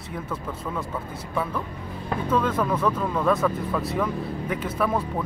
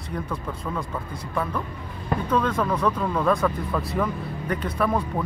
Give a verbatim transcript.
cientos personas participando, y todo eso a nosotros nos da satisfacción de que estamos poniendo